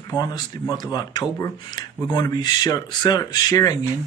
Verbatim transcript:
upon us, the month of October. We're going to be sh sharing in